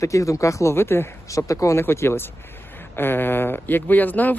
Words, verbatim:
таких думках ловити, щоб такого не хотілося. Е, якби я знав,